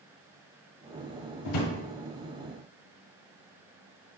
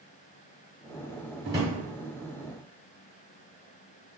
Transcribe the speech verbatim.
(no speech)